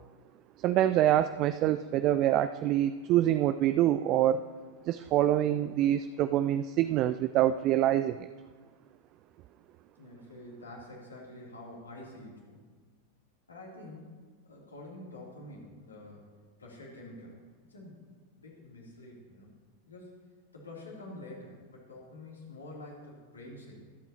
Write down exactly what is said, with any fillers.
Sometimes I ask myself whether we're actually choosing what we do or just following these dopamine signals without realizing it. Okay, that's exactly how I see it too. And I think uh, calling it dopamine, the pleasure chemical, it's a bit misleading, you know, because the pleasure come later, but dopamine is more like the brain signal.